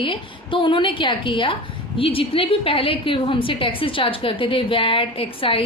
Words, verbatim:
तो उन्होंने क्या किया, ये जितने भी पहले हमसे टैक्सेस चार्ज करते थे, वैट, एक्साइज,